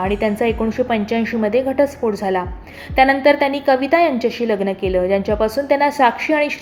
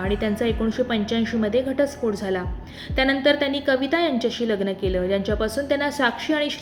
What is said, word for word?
आणि त्यांचा एकोणीसशे पंच्याऐंशीमध्ये घटस्फोट झाला. त्यानंतर त्यांनी कविता यांच्याशी लग्न केलं, ज्यांच्यापासून त्यांना साक्षी आणि